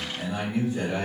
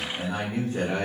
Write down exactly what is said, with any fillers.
And I knew that I